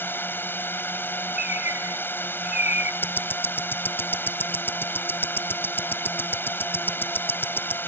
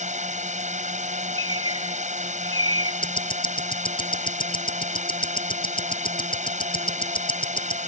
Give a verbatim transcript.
(no speech)